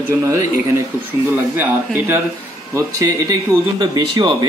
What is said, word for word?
জন্য এখানে খুব সুন্দর লাগবে। আর এটার হচ্ছে এটা একটু ওজনটা বেশি হবে,